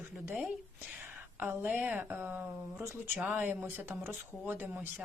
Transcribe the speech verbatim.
людей, але розлучаємося, там, розходимося.